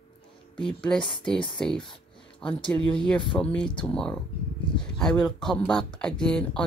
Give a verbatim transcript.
Be blessed, stay safe until you hear from me tomorrow. I will come back again on